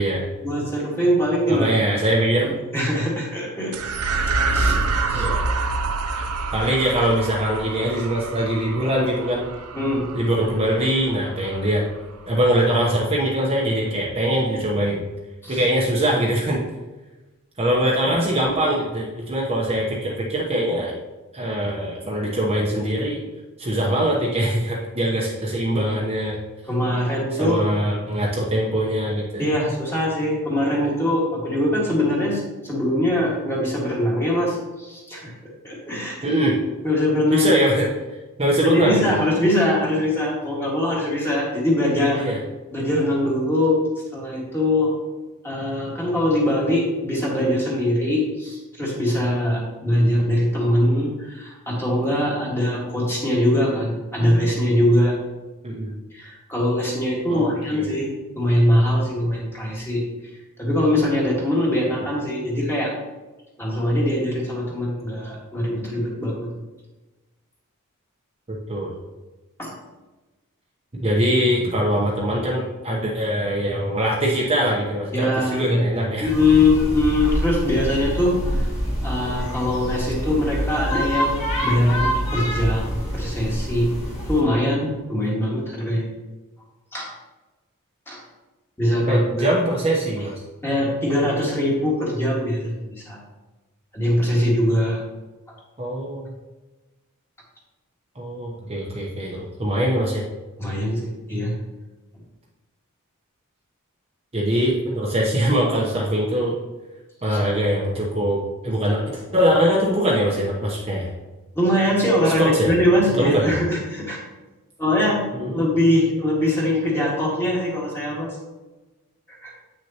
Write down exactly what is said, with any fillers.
Iya. Buat surfing paling juga makanya saya pikir paling ya kalau misalkan ini aja mas lagi liburan gitu kan, hmm. libur ke Bali, nah pengen lihat apa ngeliat orang surfing gitu kan, saya jadi kayak pengen dicobain, tapi kayaknya susah gitu kan. Kalau ngeliat orang sih gampang, cuman kalau saya pikir-pikir kayaknya uh, kalau dicobain sendiri susah banget nih kayaknya jaga keseimbangannya kemarin tuh sama ngatur temponya gitu. Iya susah sih kemarin itu. Aku juga kan sebenarnya sebelumnya nggak bisa berenang ya mas. nggak bisa berenang. Bisa ya? Nggak bisa berenang? Bisa, harus bisa, harus bisa. Mau nggak mau harus bisa. Jadi belajar ya. belajar renang dulu. Setelah itu uh, kan kalau di Bali bisa belajar sendiri, terus bisa belajar dari temen. Atau enggak ada coachnya juga kan, ada lesnya juga. Hmm. Kalau lesnya itu lumayan sih, lumayan mahal sih, lumayan pricey. Tapi kalau misalnya ada temen lebih enakan sih, jadi kayak langsung aja diajarin sama temen, nggak nggak ribet-ribet banget. Betul. Jadi kalau sama teman kan ada yang melatih kita lah gitu, ya. Juga kan enak ya. Hmm, hmm, terus biasanya tuh uh, kalau les itu mereka ada yang bayar per jam, per sesi, itu lumayan, lumayan banget harganya. Bisa per jam per sesi mas? Eh tiga ratus ribu per jam biasanya bisa. Ada yang per sesi juga. Oh, oh, oke oke oke, lumayan mas ya? Lumayan sih, iya. Jadi untuk sesi makan surfing itu olahraga yang cukup, eh bukan olahraga itu bukan ya mas ya maksudnya? Lumayan sih olahraga juga dewasa. Soalnya hmm. lebih lebih sering ke jatuhnya sih kalau saya mas.